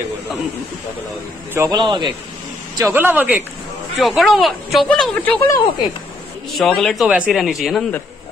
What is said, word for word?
चॉकलावा cake, चॉकलावा cake, चॉकलावा चॉकलावा चॉकलावा cake. Chocolate तो वैसे ही रहनी चाहिए ना अंदर।